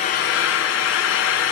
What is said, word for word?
(no speech)